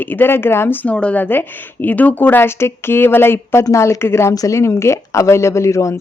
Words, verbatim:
ಇದರ ಗ್ರಾಮ್ಸ್ ನೋಡೋದಾದರೆ ಇದು ಕೂಡ ಅಷ್ಟೇ ಕೇವಲ ಇಪ್ಪತ್ನಾಲ್ಕು ಗ್ರಾಮ್ಸಲ್ಲಿ ನಿಮಗೆ ಅವೈಲೇಬಲ್ ಇರುವಂಥ